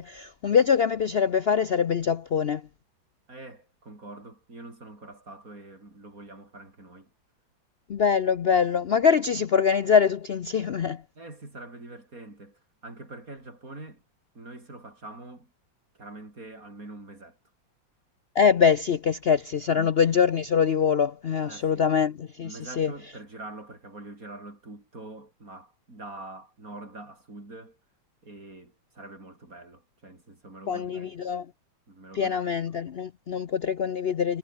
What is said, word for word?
Un viaggio che a me piacerebbe fare sarebbe il Giappone. Eh, concordo, io non sono ancora stato e lo vogliamo fare anche noi. Bello, bello. Magari ci si può organizzare tutti insieme. Eh sì, sarebbe divertente, anche perché il Giappone noi se lo facciamo chiaramente almeno un mesetto. Eh beh, sì, che scherzi, saranno due giorni solo di volo. Eh, Eh sì, assolutamente, sì, un sì, sì. mesetto per girarlo perché voglio girarlo tutto, ma da nord a sud e sarebbe molto bello, cioè in senso me lo godrei, Condivido me lo godrei. pienamente, non, non potrei condividere